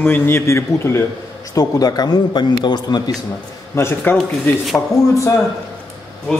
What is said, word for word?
Мы не перепутали, что, куда, кому, помимо того, что написано. Значит, коробки здесь пакуются. Вот